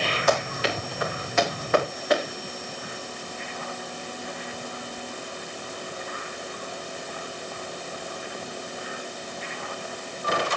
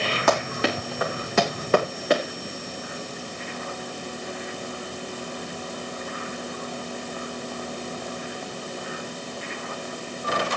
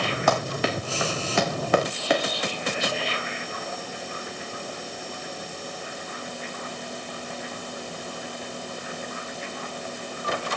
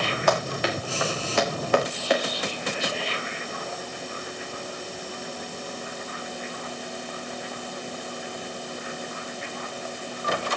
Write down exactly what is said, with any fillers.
(no speech)